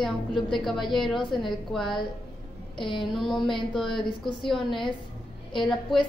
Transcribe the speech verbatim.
A un club de caballeros en el cual en un momento de discusiones él apuesta